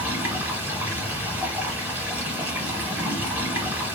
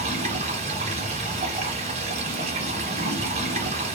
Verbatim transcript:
(no speech)